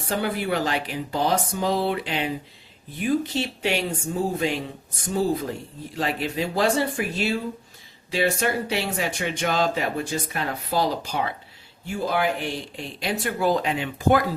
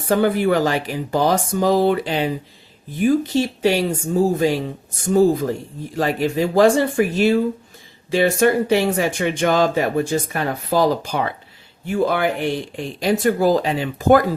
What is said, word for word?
Some of you are like in boss mode and you keep things moving smoothly. Like if it wasn't for you, there are certain things at your job that would just kind of fall apart. You are a, a integral and important